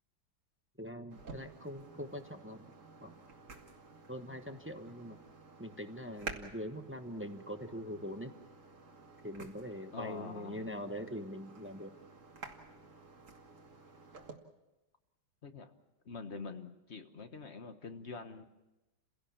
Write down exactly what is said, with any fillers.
Thực ra cái này không không quan trọng lắm, khoảng hơn hai trăm triệu, nhưng mà mình tính là dưới một năm mình có thể thu hồi vốn ấy, thì mình có thể vay ờ. như nào đấy thì mình làm được. Thế nhỉ? Mình thì mình chịu mấy cái mảng mà kinh doanh